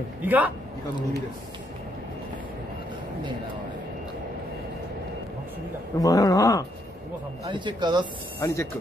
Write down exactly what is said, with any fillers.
イカ？イカの耳です。うまいよな。アニチェックは出す。アニチェック。